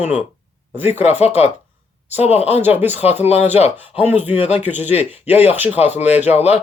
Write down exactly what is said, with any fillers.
Bunu zikra fakat sabah ancaq biz xatırlanacaq. Hamımız dünyadan köçəcək. Ya yaxşı xatırlayacaqlar,